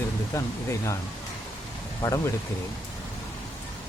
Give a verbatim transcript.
இருந்து தான் இதை நான் படம் எடுக்கிறேன்.